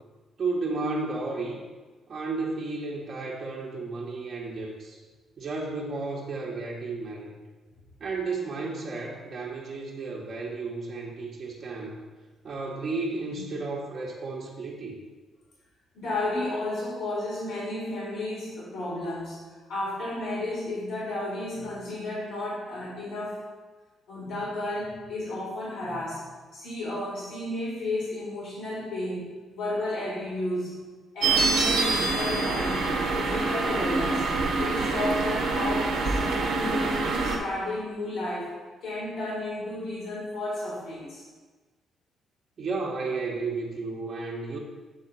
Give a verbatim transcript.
to demand dowry and feel entitled to money and gifts just because they are getting married. And this mindset damages their values and teaches them uh, greed instead of responsibility. Dowry also causes many families uh, problems. After marriage, if the dowry is considered not uh, enough, uh, the girl is often harassed. She, uh, she may face emotional pain, verbal abuse, and even physical, uh, physical violence. It shows how something new, which is starting new life, can turn into reason for sufferings. Yeah, I agree with you. And you